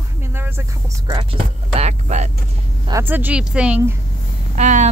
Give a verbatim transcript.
I mean, there was a couple scratches in the back, but that's a Jeep thing. Um,